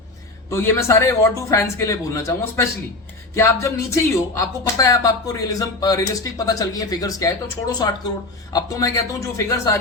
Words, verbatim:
तो ये मैं सारे वॉर टू फैंस के लिए बोलना चाहूंगा स्पेशली कि आप जब नीचे ही हो, आपको पता है, अब आपको रियलिज्म रियलिस्टिक पता चल गई है फिगर्स क्या है, तो छोड़ो साठ करोड़। अब तो मैं कहता हूं जो फिगर्स आ